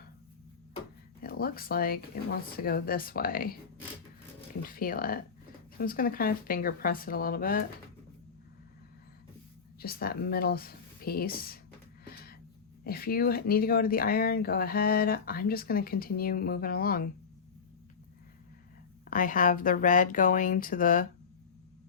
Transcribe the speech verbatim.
It looks like it wants to go this way. You can feel it. So I'm just gonna kind of finger press it a little bit. Just that middle piece. If you need to go to the iron, go ahead. I'm just gonna continue moving along. I have the red going to the